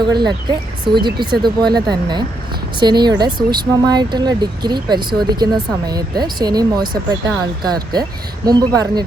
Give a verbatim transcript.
ിലൊക്കെ സൂചിപ്പിച്ചതുപോലെ തന്നെ ശനിയുടെ സൂക്ഷ്മമായിട്ടുള്ള ഡിഗ്രി പരിശോധിക്കുന്ന സമയത്ത് ശനി മോശപ്പെട്ട ആൾക്കാർക്ക് മുമ്പ് പറഞ്ഞിട്ട്